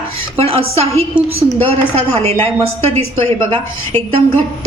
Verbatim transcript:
पण असाही खूप सुंदर असा झालेला आहे, मस्त दिसतो हे बघा, एकदम घट्ट